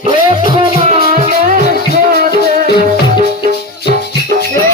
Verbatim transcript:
(no speech)